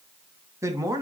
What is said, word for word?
Good morning.